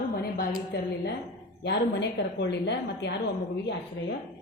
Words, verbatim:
ಮನೆ ಬಾಗಿಲು ತೆರಲಿಲ್ಲ, ಯಾರು ಮನೆ ಕರ್ಕೊಳ್ಳಿಲ್ಲ, ಮತ್ತು ಯಾರು ಆ ಮಗುವಿಗೆ ಆಶ್ರಯ